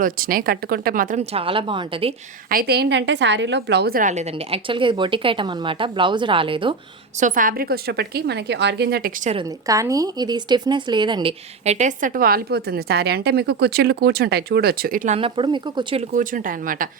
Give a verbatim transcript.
వచ్చినాయి. కట్టుకుంటే మాత్రం చాలా బాగుంటుంది. అయితే ఏంటంటే శారీలో బ్లౌజ్ రాలేదండి. యాక్చువల్గా ఇది బొటిక్ ఐటమ్ అనమాట. బ్లౌజ్ రాలేదు. సో ఫ్యాబ్రిక్ వచ్చేటప్పటికి మనకి ఆర్గెంజా టెక్స్చర్ ఉంది, కానీ ఇది స్టిఫ్నెస్ లేదండి. ఎటేస్తట్టు వాలిపోతుంది శారీ. అంటే మీకు కుర్చీలు కూర్చుంటాయి చూడొచ్చు. ఇట్లా అన్నప్పుడు మీకు కుర్చీలు కూర్చుంటాయి అనమాట.